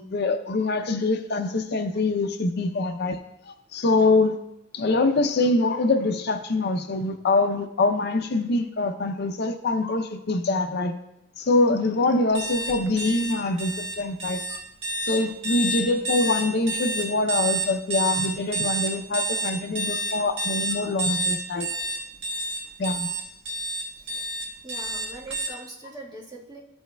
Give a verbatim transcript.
we, we have to do it consistently. We should be there, right? So I love to say no to the distraction also. Our, our mind should be uh, controlled. Self control should be there, right? So reward yourself for being uh, disciplined, right? So if we did it for one day, we should reward ourselves. Yeah, we did it one day. We have to continue this for many more long days, right? Yeah. Yeah, when it comes to the discipline